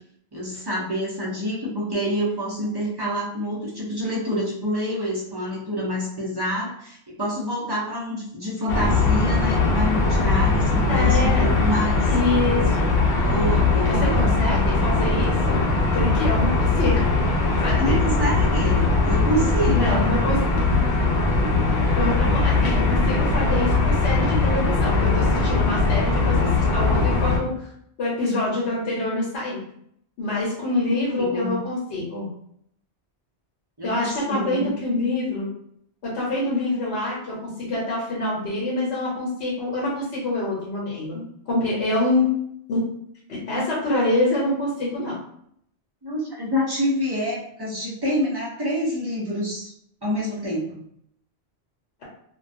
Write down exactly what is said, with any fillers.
eu saber essa dica, porque aí eu posso intercalar com outro tipo de leitura, tipo, leio esse, que é uma leitura mais pesada, e posso voltar para um de de fantasia, né, que vai me tirar desse universo um pouco É, mais. isso. Boa, Mas você boa. consegue fazer isso? Porque eu não consigo. Você consegue? Eu consigo. Não, não consigo. Eu não assim, eu consigo fazer isso com série de televisão. Eu tô assistindo uma série, depois assisto a outra enquanto o episódio do anterior não sair. Mas com livro eu não consigo. Eu Eu acho que eu tô vendo consigo. que o livro eu tô vendo o livro lá, que eu consigo ir até o final dele, mas eu não consigo eu não consigo ver outro no meio. Compre eu não não essa proeza eu não consigo não. Eu já já tive épocas de terminar três livros ao mesmo tempo.